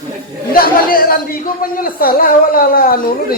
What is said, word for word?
Hindi, mali, hindi ko man yun nasala, wala la, ano,